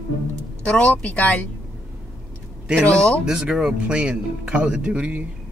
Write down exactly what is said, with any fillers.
Tropical. Damn, Tro- this, this girl playing Call of Duty.